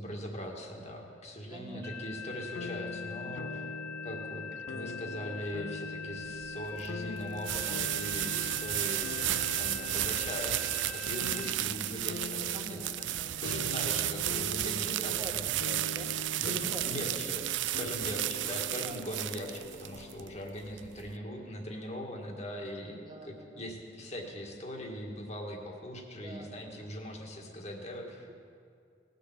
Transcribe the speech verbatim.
разобраться, да. К сожалению, такие истории случаются, но, как вот вы сказали, все-таки с жизненным опытом такие истории они обогащают ответы и вывешивают. Ты же знаешь, как вы легче, скажем, легче, да, с каждым годом легче, потому что уже организм трениру... натренирован, да, и как, есть всякие истории, бывало и похуже, и, знаете, уже можно себе сказать, да,